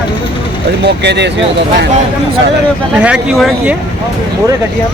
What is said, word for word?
ਅਸੀਂ ਮੌਕੇ ਤੇ ਅਸੀਂ ਉਹਦਾ ਹੈ ਕੀ ਹੋਇਆ ਕੀ ਹੈ ਮੋਰੇ ਗੱਡੀਆਂ